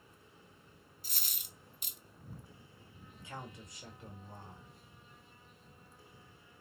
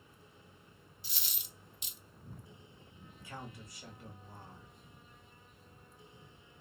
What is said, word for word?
Count of Chateau Noir.